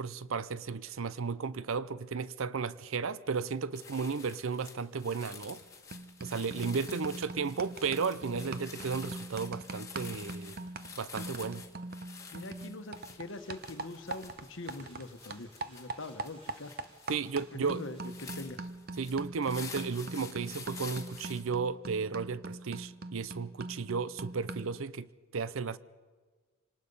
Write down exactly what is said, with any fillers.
eso para hacer ceviche se me hace muy complicado porque tiene que estar con las tijeras, pero siento que es como una inversión bastante buena, ¿no? O sea, le, le inviertes mucho tiempo, pero al final del día te queda un resultado bastante, bastante bueno. Y hay quien usa tijeras y hay quien usa un cuchillo muy filoso también. Una tabla, ¿no? Chica. Sí, yo, yo, sí, yo últimamente el, el último que hice fue con un cuchillo de Royal Prestige y es un cuchillo súper filoso y que te hace las